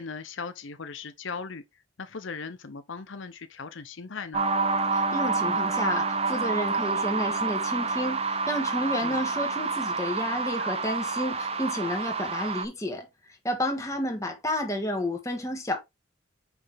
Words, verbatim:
呢消极或者是焦虑，那负责人怎么帮他们去调整心态呢？这种情况下，负责人可以先耐心的倾听，让成员呢说出自己的压力和担心，并且呢要表达理解，要帮他们把大的任务分成小